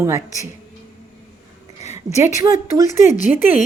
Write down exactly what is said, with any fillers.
ঘুমাচ্ছে। জেঠিমা তুলতে যেতেই